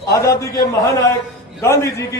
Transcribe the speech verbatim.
आजादी के महानायक गांधी जी की